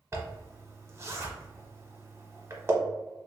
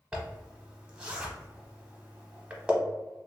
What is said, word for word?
(no speech)